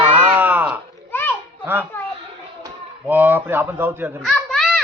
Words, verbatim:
हा बापरे, आपण जाऊ त्या घरी.